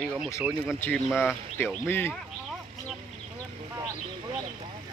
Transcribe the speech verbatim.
Có một số những con chim uh, tiểu mi